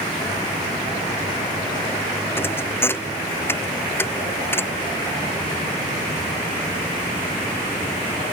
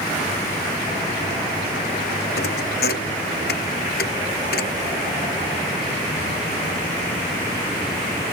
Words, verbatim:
(no speech)